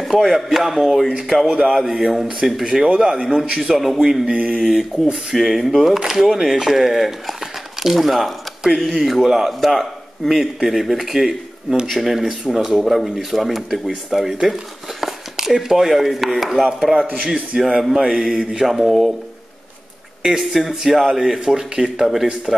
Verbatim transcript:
Poi abbiamo il cavodati, che è un semplice cavodati, non ci sono quindi cuffie in dotazione, c'è una pellicola da mettere perché non ce n'è nessuna sopra, quindi solamente questa avete, e poi avete la praticissima, ormai diciamo essenziale, forchetta per estrarre